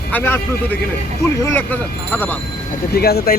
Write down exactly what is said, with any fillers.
আমি আজ পর্যন্ত দেখি না পুলিশ হলো একটা সাদা বাস। আচ্ছা ঠিক আছে তাই